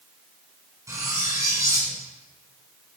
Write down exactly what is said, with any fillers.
(no speech)